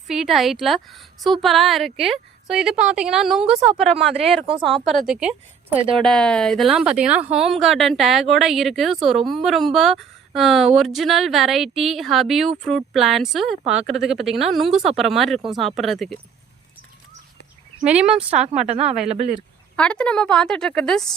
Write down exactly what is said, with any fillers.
Feet ஹைட்டில் சூப்பராக இருக்குது. ஸோ இது பார்த்தீங்கன்னா நுங்கு சாப்பிட்ற மாதிரியே இருக்கும் சாப்பிட்றதுக்கு. ஸோ இதோட இதெல்லாம் பார்த்தீங்கன்னா ஹோம் கார்டன் டேகோடு இருக்குது. ஸோ ரொம்ப ரொம்ப ஒரிஜினல் வெரைட்டி ஹபியூ ஃப்ரூட் பிளான்ட்ஸு. பார்க்குறதுக்கு பார்த்தீங்கன்னா நுங்கு சாப்பிட்ற மாதிரி இருக்கும் சாப்பிட்றதுக்கு. மினிமம் ஸ்டாக் மட்டும்தான் அவைலபிள் இருக்குது. அடுத்து நம்ம பார்த்துட்டு இருக்கிறது